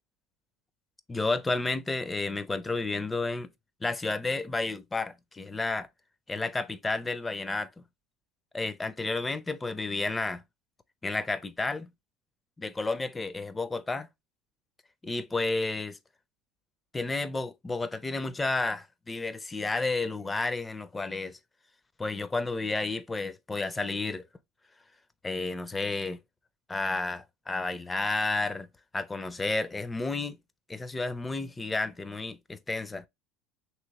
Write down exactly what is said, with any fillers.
Yo actualmente eh, me encuentro viviendo en la ciudad de Valledupar, que es la, es la capital del vallenato. Eh, anteriormente, pues vivía en la, en la capital de Colombia, que es Bogotá, y pues tiene, Bo- Bogotá tiene mucha diversidad de lugares en los cuales, pues yo cuando vivía ahí, pues podía salir eh, no sé, a, a bailar, a conocer. Es muy, esa ciudad es muy gigante, muy extensa.